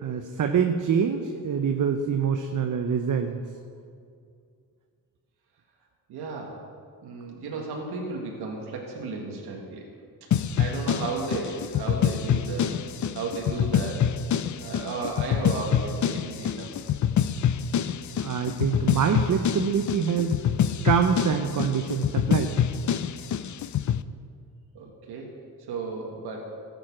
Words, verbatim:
uh, sudden change uh, reveals emotional results. Yeah, mm, you know, some people become flexible instantly. I don't know how they how they do that, how they do that. Uh, I have always seen seen them. I think my flexibility has terms and conditions applied. Okay, so but